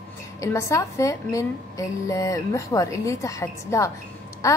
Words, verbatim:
المسافة من المحور اللي تحت لا